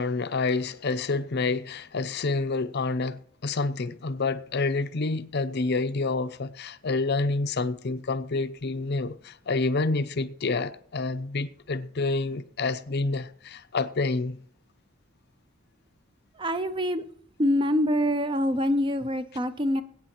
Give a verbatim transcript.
and I, I set my a single on a, something, but uh, lately uh, the idea of uh, uh, learning something completely new, uh, even if it uh, a bit uh, doing has been uh, playing. I remember uh, when you were talking